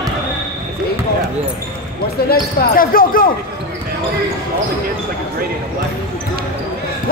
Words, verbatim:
Yeah. What's the next spot? Kev, go, go! All the kids, like a grade eight.